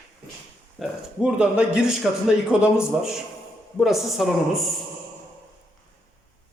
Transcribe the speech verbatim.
Evet, buradan da giriş katında ilk odamız var. Burası salonumuz.